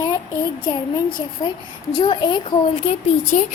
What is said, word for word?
एक German shepherd जो एक होल के पीछे